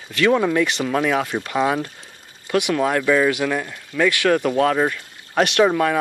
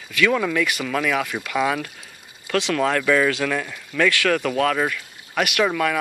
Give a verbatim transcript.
If you want to make some money off your pond, put some live bears in it. Make sure that the water, I started mine